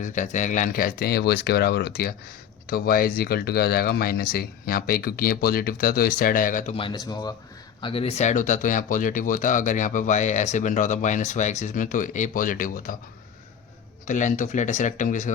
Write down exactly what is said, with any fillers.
कहते हैं, एक लाइन खींचते हैं, वो इसके बराबर होती है। तो वाई इज इक्वल टू क्या हो जाएगा, माइनस ए। यहाँ पे क्योंकि ये पॉजिटिव था तो इस साइड आएगा तो माइनस में होगा, अगर इस साइड होता तो यहाँ पॉजिटिव होता, अगर यहाँ पे वाई ऐसे बन रहा होता माइनस वाई एक्सिस में तो ए पॉजिटिव होता। तो लेंथ ऑफ लेटेस्ट रेक्टम किसके